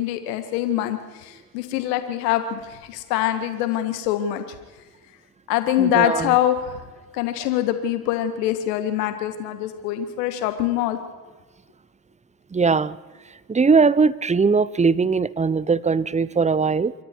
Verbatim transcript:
day, uh, same month, we feel like we have expanded the money so much. I think that's Yeah. how connection with the people and place really matters, not just going for a shopping mall. Yeah. Do you ever dream of living in another country for a while?